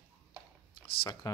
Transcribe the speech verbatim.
Sacana.